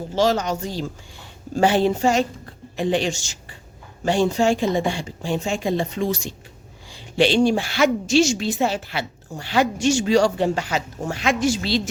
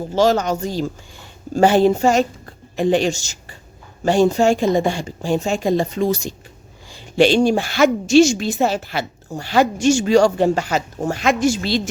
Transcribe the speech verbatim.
والله العظيم ما هينفعك الا قرشك، ما هينفعك الا ذهبك، ما هينفعك الا فلوسك، لان محدش بيساعد حد ومحدش بيقف جنب حد ومحدش بيدي